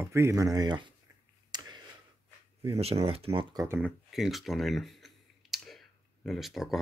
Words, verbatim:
Viimeinen ja viimeisenä lähti matkaa tämmönen Kingstonin neljäsataakahdeksan